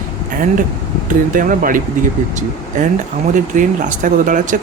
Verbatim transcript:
And ট্রেনতে আমরা বাড়ির দিকে ফিরছি। অ্যান্ড আমাদের ট্রেন রাস্তায় কত দাঁড়াচ্ছে